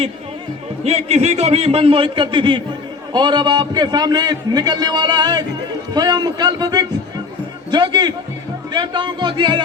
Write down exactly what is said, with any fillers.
ये किसी को भी मनमोहित करती थी। और अब आपके सामने निकलने वाला है स्वयं कल्प वृक्ष, जो कि देवताओं को दिया